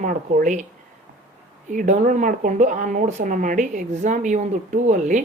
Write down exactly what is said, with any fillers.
ಮಾಡ್ಕೊಳ್ಳಿ. ಈ ಡೌನ್ಲೋಡ್ ಮಾಡಿಕೊಂಡು ಆ ನೋಟ್ಸನ್ನು ಮಾಡಿ ಎಕ್ಸಾಮ್ ಈ ಒಂದು ಟೂ ಅಲ್ಲಿ